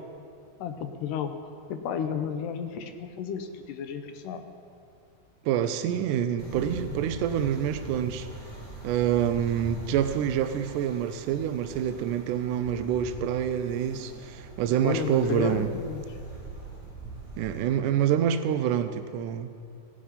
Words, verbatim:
Ah, patrão, epá, e uma viagem fixe para fazer se tu estiveres interessado. Pá, sim, Paris, Paris estava nos meus planos. Ahm, já fui, já fui, foi a Marselha. A Marselha também tem lá umas boas praias e isso, mas é mais Olha, para o se calhar, verão. É, é- é- mas é mais para o verão, tipo.